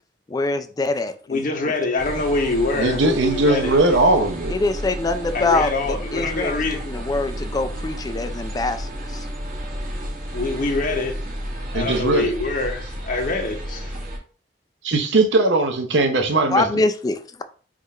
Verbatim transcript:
Where's that at? We just read it. I don't know where you were. He just, he just read, read all of it. He didn't say nothing about the Israel giving the word to go preach it as ambassadors. We we read it. He just read it. Where I read it. She skipped out on us and came back. She might have missed, missed it. it.